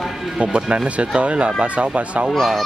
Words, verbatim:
Một bịch này nó sẽ tới là ba mươi sáu ba mươi sáu là